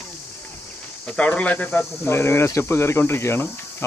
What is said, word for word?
Step കയറിക്കൊണ്ടിരിക്കുകയാണ്.